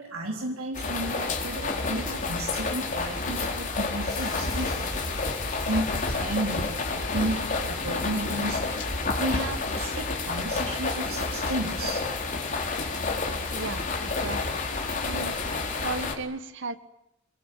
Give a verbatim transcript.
I sometimes think that when constantly fighting consciousness and kindness and loneliness, we have to seek conversations of substance. Yeah, because competence has